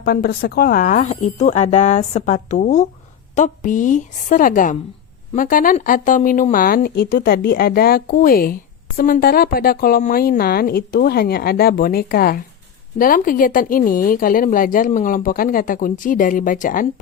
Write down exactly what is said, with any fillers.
Perlengkapan bersekolah itu ada sepatu, topi, seragam. Makanan atau minuman itu tadi ada kue. Sementara pada kolom mainan itu hanya ada boneka. Dalam kegiatan ini, kalian belajar mengelompokkan kata kunci dari bacaan